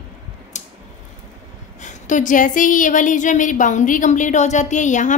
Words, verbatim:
तो जैसे ही ये वाली जो है मेरी बाउंड्री कंप्लीट हो जाती है, यहाँ